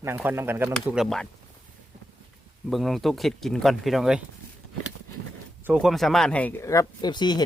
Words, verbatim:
นั่งควันน้ำกันกับน้ำซุประบาดเบิ่งลงตุ๊กเห็ดกินก่อนพี่น้องเอ้ยโชว์ความสามารถให้ครับ เอฟ ซี เห็ด